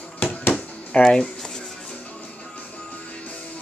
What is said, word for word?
Alright.